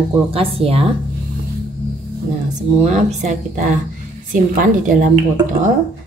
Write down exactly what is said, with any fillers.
kulkas ya. Nah, semua bisa kita simpan di dalam botol